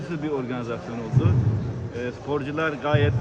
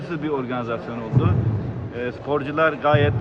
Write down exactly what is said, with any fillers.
Nasıl bir organizasyon oldu? E, sporcular gayet